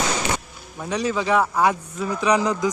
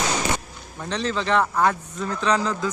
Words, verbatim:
मंडळी बघा आज मित्रांनो